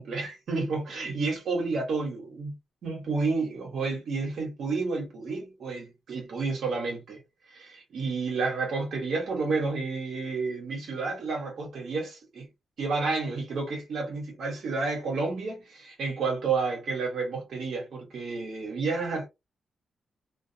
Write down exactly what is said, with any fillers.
y es obligatorio un, un pudín, o el, y es el pudín o el pudín o el, el pudín solamente. Y la repostería, por lo menos en mi ciudad, la repostería es, es, llevan años y creo que es la principal ciudad de Colombia en cuanto a que la repostería, porque viaja